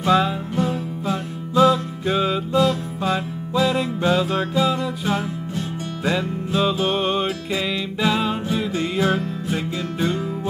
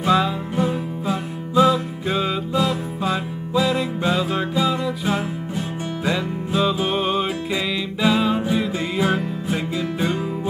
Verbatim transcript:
fine, look fine, look good, look fine, wedding bells are gonna chime. Then the Lord came down to the earth, singing, do